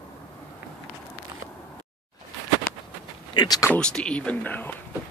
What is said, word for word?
It's close to even now.